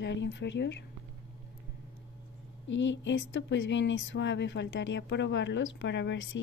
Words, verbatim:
área inferior. Y esto pues viene suave, faltaría probarlos para ver si